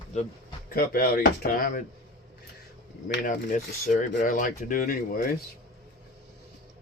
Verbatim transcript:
the cup out each time. It may not be necessary, but I like to do it anyways.